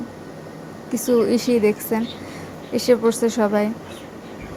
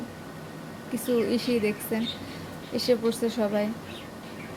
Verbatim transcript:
কিছু ইস্যু দেখছেন, এসে পড়ছে সবাই।